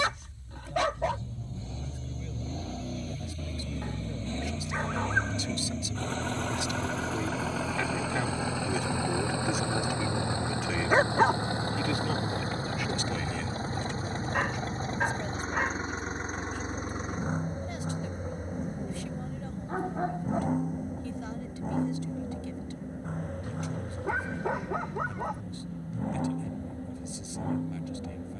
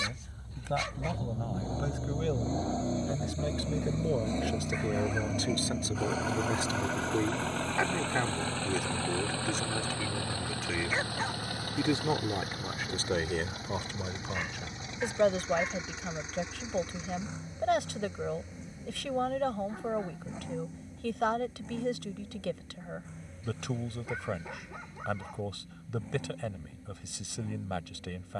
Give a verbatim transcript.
that model and I both gorilla, and this makes me even more anxious to hear our two sensible for this time. We have the accountant who is on board desires to be remembered to you. He does not like that she'll stay here after my departure. His brother's wife had become objectionable to him, but as to the girl, if she wanted a home for a week or two, he thought it to be his duty to give it to her. The tools of the French, and of course the bitter enemy of his Sicilian Majesty in fact.